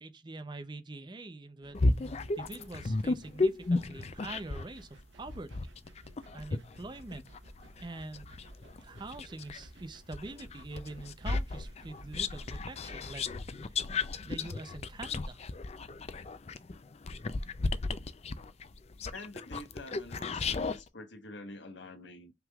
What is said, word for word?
H D M I V G A involving individuals face significantly higher rates of poverty, unemployment, and housing instability even in countries with legal protection like the U S and Canada. And data analysis is particularly alarming